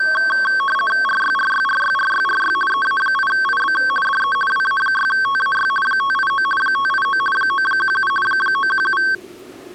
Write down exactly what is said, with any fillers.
(no speech)